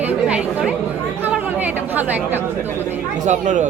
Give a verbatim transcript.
Vary করে। আমার মনে হয় এটা ভালো একটা উদ্যোগ। আপনার